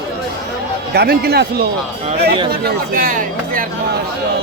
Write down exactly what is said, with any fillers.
গাবেন কিনা আসলো